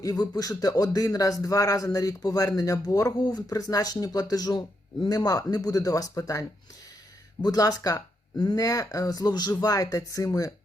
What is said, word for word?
і ви пишете один раз, два рази на рік повернення боргу в призначенні платежу, нема, не буде до вас питань. Будь ласка, не зловживайте цими